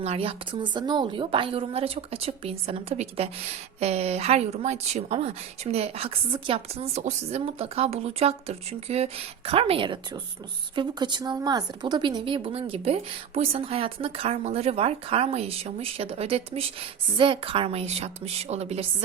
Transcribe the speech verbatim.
yaptığınızda ne oluyor? Ben yorumlara çok açık bir insanım. Tabii ki de e, her yoruma açığım ama şimdi haksızlık yaptığınızda o sizi mutlaka bulacaktır. Çünkü karma yaratıyorsunuz ve bu kaçınılmazdır. Bu da bir nevi bunun gibi. Bu insanın hayatında karmaları var. Karma yaşamış ya da ödetmiş, size karma yaşatmış olabilir. Size